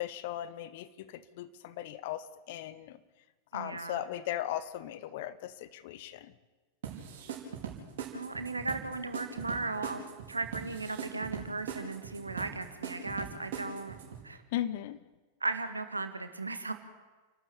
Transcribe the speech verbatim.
beneficial, and maybe if you could loop somebody else in, um, so that way Yeah. they're also made aware of the situation. I mean, I gotta go into work tomorrow. I'll try bringing it up again in person and see where that gets me. I guess I don't. hmm I have no confidence in myself.